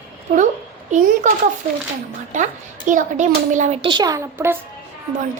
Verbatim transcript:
ఇప్పుడు ఇంకొక ఫ్రూట్ అనమాట, ఇది ఒకటి మనం ఇలా పెట్టేసి అప్పుడే బాగుంటుంది.